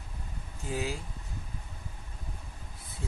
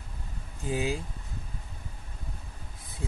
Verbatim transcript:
G